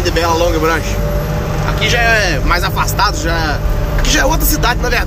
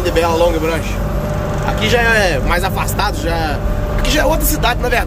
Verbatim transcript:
de Bela Longa Branch. Aqui já é mais afastado, já... Aqui já é outra cidade, na verdade.